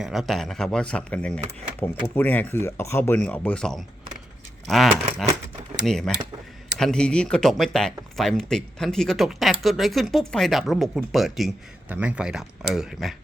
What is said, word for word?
แล้วแต่นะครับว่าสับกันยังไงผมก็พูดง่ายๆคือเอาเข้าเบอร์หนึ่งออกเบอร์สองอ่านะนี่เห็นไหมทันทีที่กระจกไม่แตกไฟมันติดทันทีกระจกแตกเกิดอะไรขึ้นปุ๊บไฟดับระบบคุณเปิดจริงแต่แม่งไฟดับเออเห็นไหม